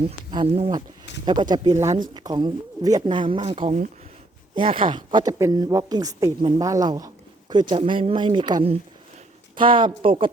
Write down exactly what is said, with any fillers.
ร้านนวดแล้วก็จะเป็นร้านของเวียดนามมั่งของเนี่ยค่ะก็จะเป็น walking street เหมือนบ้านเราคือจะไม่ไม่มีการถ้าปก